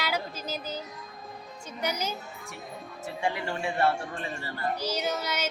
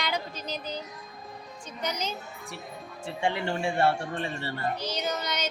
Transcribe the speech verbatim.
ఆడ పుట్టినది చిత్తల్లి చిత్తల్లి నూనె తాగుతారు ఈ రూమ్ లోనే